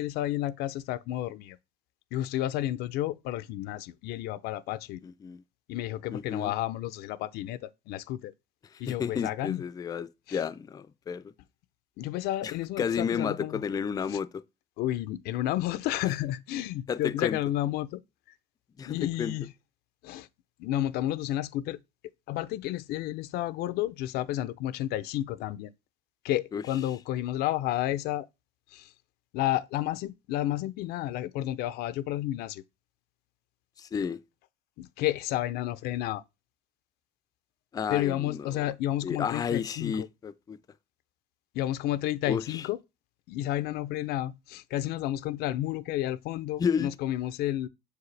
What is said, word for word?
Él estaba ahí en la casa, estaba como dormido. Y justo iba saliendo yo para el gimnasio y él iba para Pacheville. Ujú, Y me dijo que porque no ujú. bajábamos los dos en la patineta, en la scooter. Y yo, pues Es que hagan. ese Sebastián, no, pero Yo pensaba, en ese momento casi estaba me pensando mato con como, él en una moto. uy, en una moto. Ya te Sacaron cuento, una moto ya te cuento. y nos montamos los dos en la scooter. Eh, Aparte de que él, es- él estaba gordo, yo estaba pesando como ochenta y cinco también. Que Uy, cuando cogimos la bajada esa, la, la más, em- la más empinada, la, por donde bajaba yo para el gimnasio, sí. que esa vaina no frenaba. Pero Ay, íbamos, o sea, no. íbamos Y- como a Ay, sí, treinta y cinco. fue puta. Íbamos como a treinta y Uy. cinco y esa vaina no frenaba. Casi nos damos contra el muro que había al fondo. Y Nos ahí, comimos el,